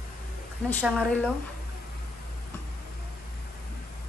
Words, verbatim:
Kani siya nga relo.